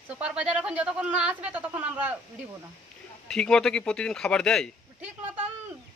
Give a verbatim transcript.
Supervisor এখন যতক্ষণ না আসবে ততক্ষণ আমরা দিব না। ঠিক মতো কি প্রতিদিন খাবার দেয়? ঠিক মতন